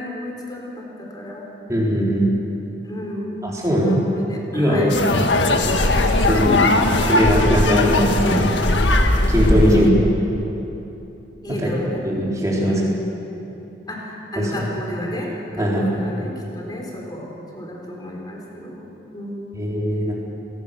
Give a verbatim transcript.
もう一度なかったから。うんうんうん。うん。あ、そうなんだ。見て、今は、会社を開設したいのは、それが東アルバムの筋トレジムのあたりに気がしますよね。あ、あれ学校ではね、学校ではね、きっとね、そう、そうだと思いますよ。うん。へえ、なんか